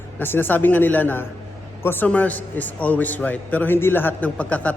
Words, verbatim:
na sinasabi nga nila na customers is always right, pero hindi lahat ng pagkakataon